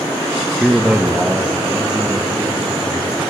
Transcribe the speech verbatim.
Here they are.